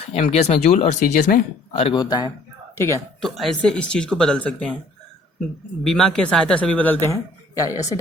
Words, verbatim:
M के S में joule और सी जी एस में अर्ग होता है। ठीक है, तो ऐसे इस चीज़ को बदल सकते हैं, बीमा के सहायता से भी बदलते हैं या ऐसे